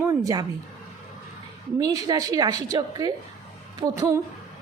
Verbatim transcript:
কেমন যাবে। মেষ রাশি রাশিচক্রে প্রথম